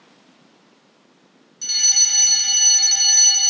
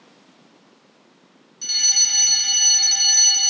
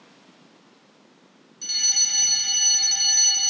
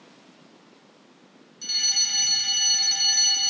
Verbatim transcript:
(no speech)